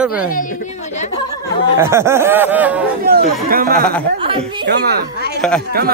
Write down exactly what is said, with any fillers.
Come on. Come on. Come on.